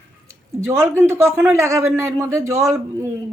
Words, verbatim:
জল কিন্তু কখনোই লাগাবেন না এর মধ্যে, জল